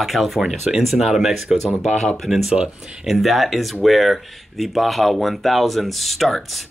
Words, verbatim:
California. So Ensenada, Mexico. It's on the Baja Peninsula. And that is where the Baja one thousand starts.